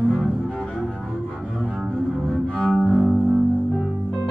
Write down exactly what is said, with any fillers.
(no speech)